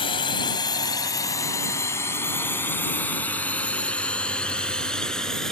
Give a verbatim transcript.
(no speech)